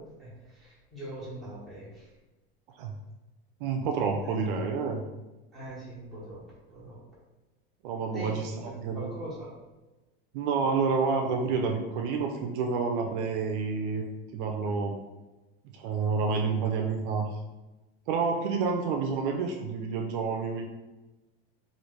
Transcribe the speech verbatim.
Giocavo sull'Ampere. Un po' troppo, Eh, direi. Eh. eh sì, un po' troppo, un po' troppo. No, vabbè, ma ci Te sta. giocavi qualcosa? No, allora guarda, pure io da piccolino più giocavo alla Play, ti parlo, cioè, oramai di un po' di anni fa. Però più di tanto non mi sono mai piaciuti i videogiochi,